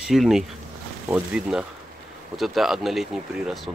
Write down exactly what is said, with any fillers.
сильный. Вот видно, вот это однолетний прирост. Он